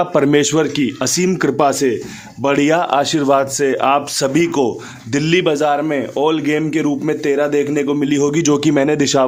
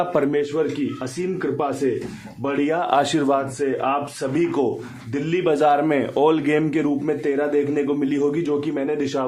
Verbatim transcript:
परमेश्वर की असीम कृपा से, बढ़िया आशीर्वाद से आप सभी को दिल्ली बाज़ार में ऑल गेम के रूप में तेरह देखने को मिली होगी, जो कि मैंने दिशा